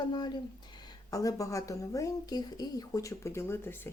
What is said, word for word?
каналі, але багато новеньких і хочу поділитися